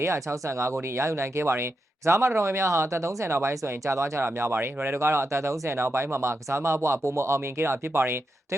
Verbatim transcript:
၄ရာ၆ဆ၅ဂိုးထိရယူနိုင်ခဲ့ပါတယ်ကစားမတော်များများဟာအသက်သုံးဆယ်နောက်ပိုင်းဆိုရင်ကြာသွားကြတာများပါတယ်ရိုနယ်ဒိုကတော့အသက်သုံးဆယ်နောက်ပိုင်းမှာမှကစားမဘွားပုံမအောင်မြင်ခဲ့တာဖြစ်ပါတယ်